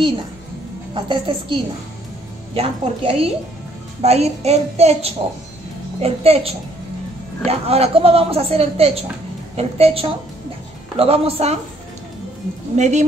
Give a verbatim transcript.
esquina, hasta esta esquina, ya, porque ahí va a ir el techo, el techo, ya. Ahora, ¿cómo vamos a hacer el techo? El techo lo vamos a medir.